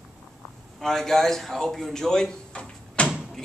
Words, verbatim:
Alright guys, I hope you enjoyed.